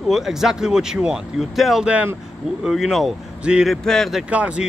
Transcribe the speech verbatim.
exactly what you want. You tell them, you know, they repair the cars.